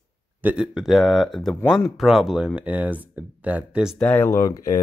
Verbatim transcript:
The, the, the one problem is that this dialogue is